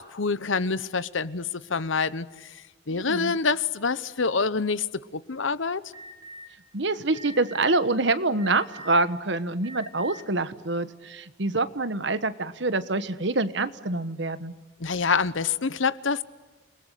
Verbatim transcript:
Cool, kann Missverständnisse vermeiden. Wäre Mhm. denn das was für eure nächste Gruppenarbeit? Mir ist wichtig, dass alle ohne Hemmung nachfragen können und niemand ausgelacht wird. Wie sorgt man im Alltag dafür, dass solche Regeln ernst genommen werden? Na ja, am besten klappt das